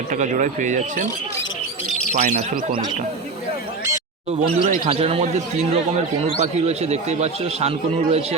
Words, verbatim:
টাকা জোড়ায় পেয়ে যাচ্ছেন পাইন আসল কনুরটা। তো বন্ধুরা এই খাঁচার মধ্যে তিন রকমের কনুর পাখি রয়েছে, দেখতেই পাচ্ছ। শান কনুর রয়েছে,